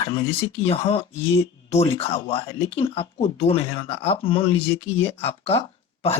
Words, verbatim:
में, जैसे कि यहाँ ये दो लिखा हुआ है लेकिन आपको दो नहीं लेना था। आप मान लीजिए कि ये आपका